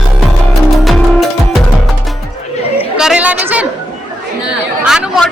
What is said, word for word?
કરેલા ને છે ને આનું